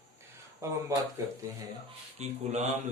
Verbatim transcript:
अब हम बात करते हैं कि गुलाम